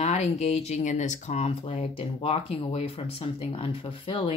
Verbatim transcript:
not engaging in this conflict and walking away from something unfulfilling